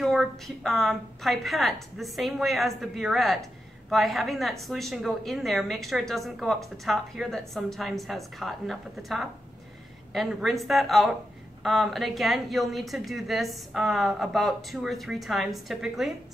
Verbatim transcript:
your um, pipette the same way as the burette by having that solution go in there. Make sure it doesn't go up to the top here, that sometimes has cotton up at the top, and rinse that out. Um, and again, you'll need to do this uh, about two or three times typically.